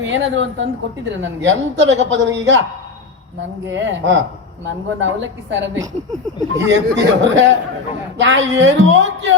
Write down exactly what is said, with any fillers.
ಏನಾದ್ರು ಒಂದು ತಂದು ಕೊಟ್ಟಿದ್ರೆ ನನ್ಗೆ. ಎಂತ ಬೇಕಪ್ಪ ನನಗೆ ಈಗ? ನನ್ಗೆ ನನ್ಗೊಂದು ಅವಲಕ್ಕಿ ಸಾರ ಬೇಕು. ನಾ ಏನು